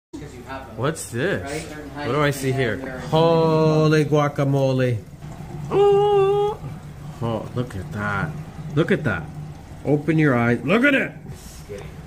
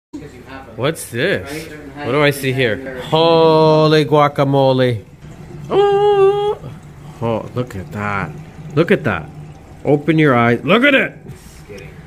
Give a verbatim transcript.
What's this? What do I see here? Holy guacamole. Oh, oh, look at that. Look at that. Open your eyes. Look at it.